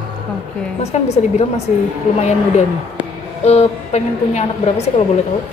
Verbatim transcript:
Oke. Okay. Mas kan bisa dibilang masih lumayan muda nih. Uh, pengen punya anak berapa sih kalau boleh tahu?